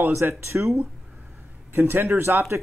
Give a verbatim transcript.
is at two. Contenders Optics